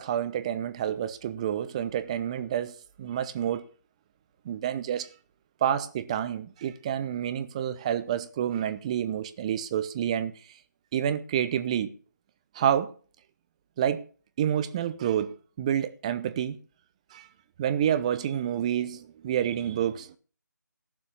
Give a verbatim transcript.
how entertainment help us to grow. So entertainment does much more than just pass the time. It can meaningful help us grow mentally, emotionally, socially, and even creatively. How? Like emotional growth, build empathy. When we are watching movies, we are reading books,